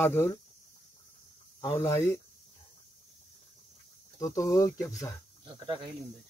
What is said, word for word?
आदुर आवलाई तो तो क्या पसा कटा कहीं लिंदे